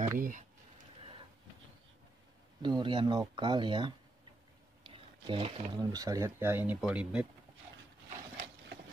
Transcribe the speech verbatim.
Dari durian lokal ya. Oke, teman-teman bisa lihat ya, ini polybag